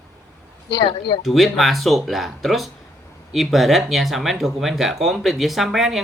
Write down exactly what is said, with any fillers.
Iya, iya. Duit masuk lah. Terus ibaratnya sampean dokumen gak komplit ya sampean yang